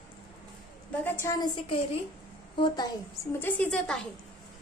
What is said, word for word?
बघा छान असे कैरी होत आहे, म्हणजे शिजत आहे.